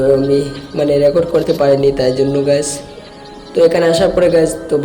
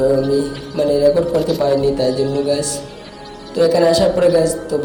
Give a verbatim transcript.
আমি মানে রেকর্ড করতে পারিনি, তাই জন্য গাইস। তো এখানে আসার পরে গাইস তো